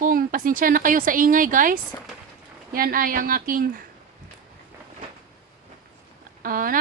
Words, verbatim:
Kung pasensya na kayo sa ingay guys. Yan ay ang aking uh,